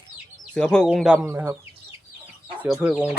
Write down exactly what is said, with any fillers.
เสือเพิกองค์ดำนะครับเสือเพิกองค์